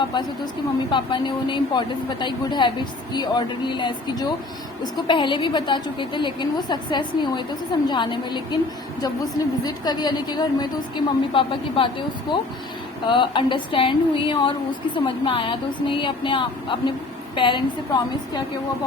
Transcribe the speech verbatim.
पापा से, तो उसके मम्मी पापा ने उन्हें इम्पोर्टेंस बताई गुड हैबिट्स की, ऑर्डरलीनेस की, जो उसको पहले भी बता चुके थे लेकिन वो सक्सेस नहीं हुए थे उसे समझाने में। लेकिन जब उसने विजिट करी अली के घर में तो उसके मम्मी पापा की बातें उसको अंडरस्टैंड हुई और उसकी समझ में आया, तो उसने ये अपने अपने पेरेंट्स से प्रॉमिस किया कि वो